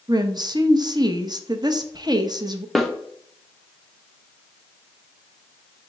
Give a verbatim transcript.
Rem soon sees that this pace is